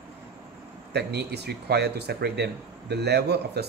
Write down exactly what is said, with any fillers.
technique is required to separate them. The level of the